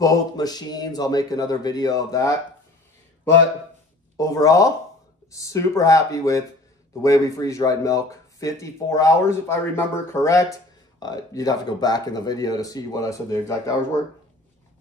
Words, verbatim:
both machines. I'll make another video of that. But overall, super happy with the way we freeze dried milk. fifty-four hours, if I remember correct. Uh, you'd have to go back in the video to see what I said the exact hours were.